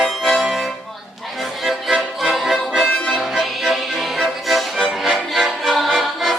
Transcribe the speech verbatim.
(no speech)